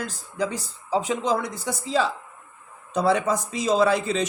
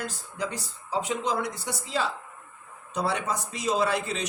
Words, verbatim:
जब इस ऑप्शन को हमने डिस्कस किया तो हमारे पास पी ओवर आई की रेशियो